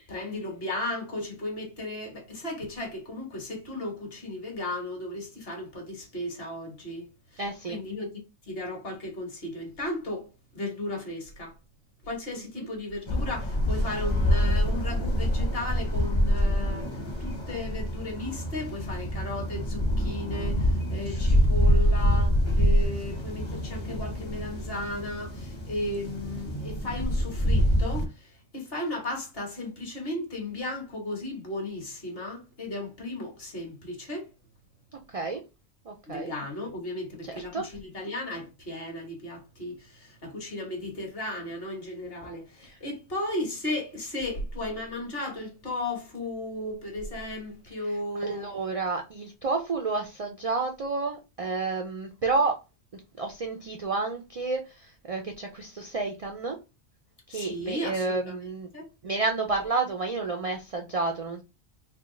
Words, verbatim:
prendilo bianco, ci puoi mettere... Beh, sai che c'è che comunque se tu non cucini vegano dovresti fare un po' di spesa oggi. Eh sì. Quindi io ti, ti darò qualche consiglio. Intanto verdura fresca, qualsiasi tipo di verdura, puoi fare un, eh, un ragù vegetale con eh, tutte verdure miste, puoi fare carote, zucchine, eh, cipolla, eh, puoi metterci anche qualche melanzana e, e fai un soffritto e fai una pasta semplicemente in bianco così buonissima ed è un primo semplice, Ok, ok, vegano ovviamente perché la certo. cucina italiana è piena di piatti, la cucina mediterranea, no, in generale. E poi se, se tu hai mai mangiato il tofu, per esempio, Allora, il tofu l'ho assaggiato, ehm, però ho sentito anche eh, che c'è questo seitan che sì, me, ehm, assolutamente. me ne hanno parlato, ma io non l'ho mai assaggiato. non-